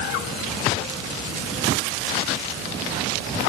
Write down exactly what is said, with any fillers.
(no speech)